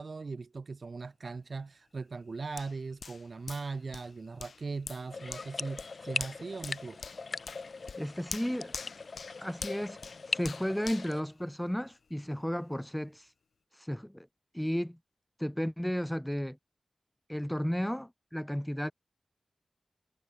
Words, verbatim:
y he visto que son unas canchas rectangulares con una malla y unas raquetas. No sé si, si es así o me equivoco. Este sí, así es. Se juega entre dos personas y se juega por sets. Se, y depende, o sea, de el torneo, la cantidad